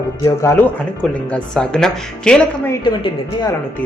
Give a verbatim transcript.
ఉద్యోగాలు అనుకూలంగా సాగున కీలకమైనటువంటి నిర్ణయాలను